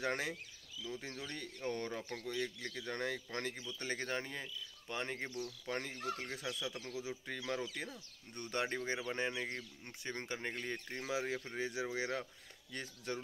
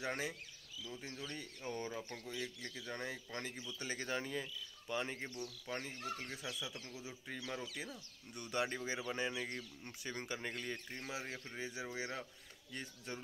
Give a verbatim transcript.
जाने दो तीन जोड़ी, और अपन को एक लेके जाना है, एक पानी की बोतल लेके जानी है। पानी की पानी की बोतल के साथ साथ अपन को जो ट्रिमर होती है ना, जो दाढ़ी वगैरह बनाने की, शेविंग करने के लिए ट्रिमर या फिर रेजर वगैरह, ये ज़रूर